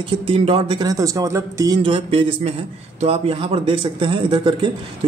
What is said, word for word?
देखिए तीन डॉट दिख रहे हैं तो इसका मतलब तीन जो है पेज इसमें है। तो आप यहाँ पर देख सकते हैं इधर करके, तो